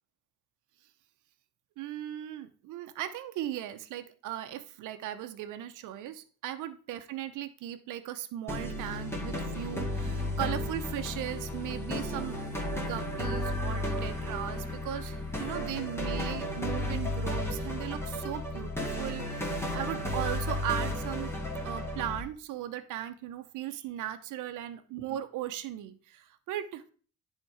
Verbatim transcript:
Mm, mm, I think yes. Like, uh, if like I was given a choice, I would definitely keep like a small tank with few colorful fishes, maybe some guppies or tetras, because you know they may move in groups and they look so beautiful. I would also add some uh, plants so the tank you know feels natural and more oceany. But